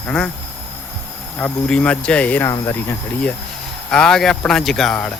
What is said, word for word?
ਹਨਾ। ਆ ਬੂਰੀ ਮੱਝ ਹੈ, ਇਹ ਆਰਾਮਦਾਰੀ ਨਾਲ ਖੜੀ ਆ। ਆ ਗਿਆ ਆਪਣਾ ਜਗਾੜ,